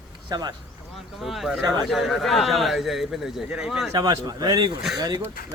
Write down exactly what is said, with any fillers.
శభాష్. సూపర్. శభాష్. Very good very good.